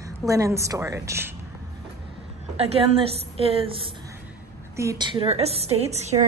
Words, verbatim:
linen storage. Again, this is the Tudor Estates here